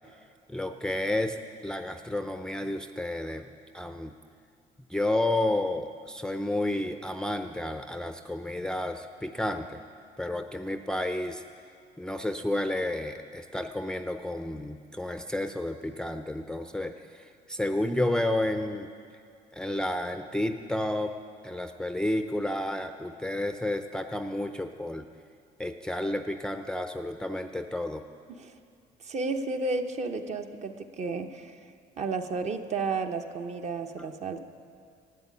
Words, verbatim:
lo que es la gastronomía de ustedes. Am, yo soy muy amante a, a las comidas picantes, pero aquí en mi país no se suele estar comiendo con, con exceso de picante. Entonces, según yo veo en, en la en TikTok, en las películas, ustedes se destacan mucho por echarle picante a absolutamente todo. Sí, sí, de hecho le echamos picante que a las ahorita, a las comidas, a la sal.